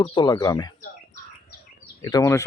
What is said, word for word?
পুরতলা গ্রামে। এটা মনে